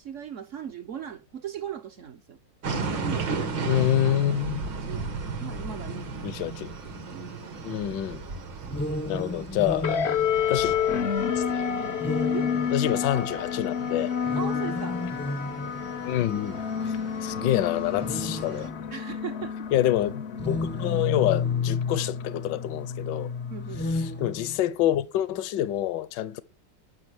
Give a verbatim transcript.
私が今さんじゅうごなん、今年ごの年なんですよ。へえ。まだね。にじゅうはち。うんうん。なるほど。じゃあ私ですね。私今さんじゅうはちなんで。ああ、そうですか。うん。すげえな、ななつ下で。いやでも僕の要はじゅっこ下ってことだと思うんですけど、でも実際こう僕の年でもちゃんと